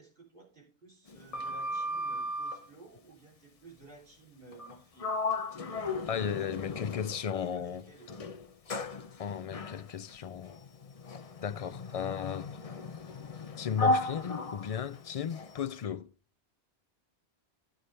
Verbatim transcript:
Est-ce que toi, t'es plus euh, de la team Post-Flow ou bien t'es plus de la team euh, Morphine? Aïe aïe aïe, mais quelle question! Oh, mais quelle question! D'accord. Euh, team Morphine ou bien team Post-Flow?